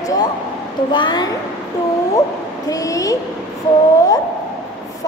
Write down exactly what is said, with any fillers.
So one, two, three, four,